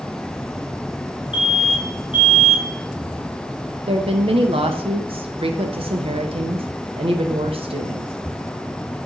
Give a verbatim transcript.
There have been many lawsuits, frequent disinheritings, and even war students.